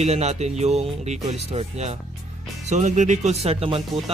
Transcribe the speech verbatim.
Ilan natin yung recall start niya. So nagre-recall start naman po tayo.